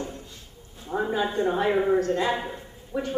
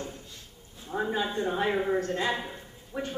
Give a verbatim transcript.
I'm not going to hire her as an actor. Which